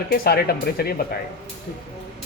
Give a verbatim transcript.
के सारे टेम्परेचर ये बताए।